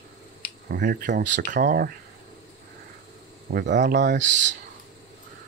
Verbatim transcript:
And here comes the car with allies.